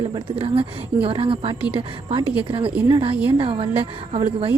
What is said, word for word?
படுத்துக்கிறாங்க. இங்கே வராங்க பாட்டிகிட்ட. பாட்டி கேட்குறாங்க, என்னடா ஏன்டா வரல, அவளுக்கு வயிறு